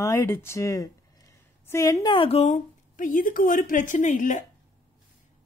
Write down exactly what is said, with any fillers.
ஆயிடுச்சு. ஸோ என்ன ஆகும்? இப்போ இதுக்கு ஒரு பிரச்சனை இல்லை.